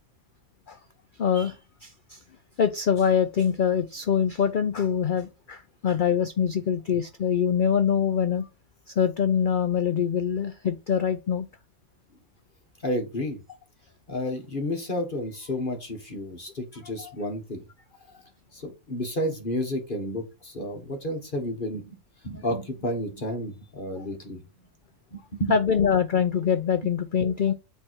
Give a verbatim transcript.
Uh, It's uh, why I think uh, it's so important to have a diverse musical taste. Uh, you never know when a certain uh, melody will hit the right note. I agree. Uh, you miss out on so much if you stick to just one thing. So, besides music and books, uh, what else have you been occupying your time uh, lately? I've been uh, trying to get back into painting.